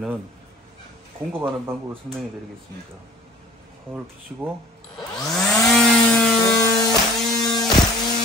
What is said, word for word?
는 공급하는 방법을 설명해 드리겠습니다. 파워를 켜시고